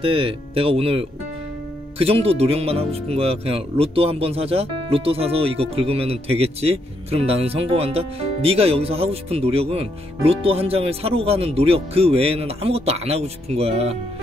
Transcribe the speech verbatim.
때 내가 오늘 그 정도 노력만 하고 싶은 거야. 그냥 로또 한번 사자, 로또 사서 이거 긁으면 되겠지, 그럼 나는 성공한다. 네가 여기서 하고 싶은 노력은 로또 한 장을 사러 가는 노력 그 외에는 아무것도 안 하고 싶은 거야.